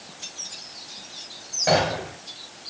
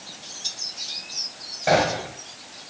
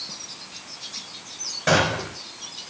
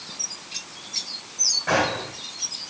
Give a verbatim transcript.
(no speech)